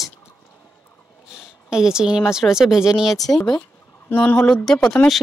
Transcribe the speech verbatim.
এই যে চিংড়ি মাছ রয়েছে, ভেজে নিয়েছি। নুন হলুদ দিয়ে প্রথমে